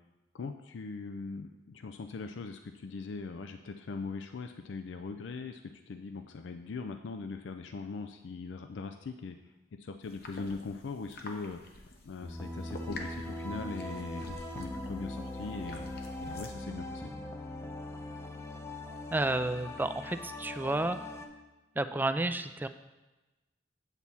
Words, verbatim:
Comment tu, mmh, tu ressentais la chose? Est-ce que tu disais: «Ouais, j'ai peut-être fait un mauvais choix»? Est-ce que tu as eu des regrets? Est-ce que tu t'es dit: «Bon, que ça va être dur maintenant de de faire des changements aussi dra drastiques et et de sortir de tes zones de confort»? Ou est-ce que, heu, bah, ça a été assez progressif au final et tu es plutôt bien sorti et et ouais, ça s'est bien passé? Heu, bah, en fait, tu vois, la première année, j'étais